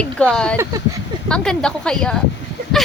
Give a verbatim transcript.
God. Ang ganda ko kaya.